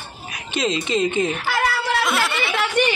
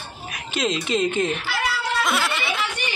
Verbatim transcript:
কে কে কে